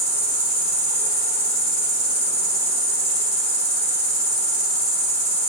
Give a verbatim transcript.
(no speech)